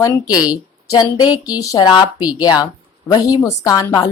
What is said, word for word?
के चंदे की शराब पी गया। वही मुस्कान